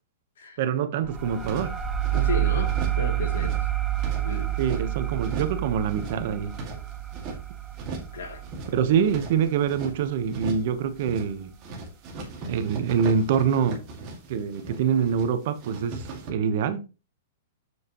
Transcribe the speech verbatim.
pero no tantos como Ecuador. Sí, ¿no? Creo que sí. Sí, son como, yo creo como la mitad ahí. Claro. Pero sí, tiene que ver mucho eso y, y yo creo que el, el, el entorno que, que tienen en Europa pues es el ideal.